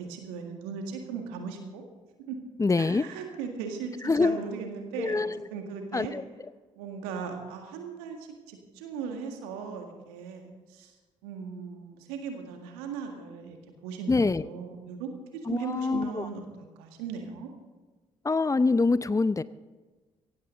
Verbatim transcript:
지금은 눈을 찔끔 감으시고 네. 그게 되실지 잘 모르겠는데 어쨌든 아 그렇게 네네. 뭔가 아 한 달씩 집중을 해서 이렇게 음 세 개보다는 하나를 이렇게 보시는 네. 걸로 요렇게 좀 해 아. 보시면 어떨까 싶네요. 아 아니 너무 좋은데.